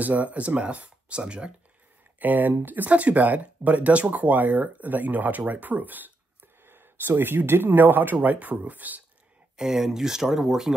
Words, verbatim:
as a, as a math subject. And it's not too bad, but it does require that you know how to write proofs. So if you didn't know how to write proofs and you started working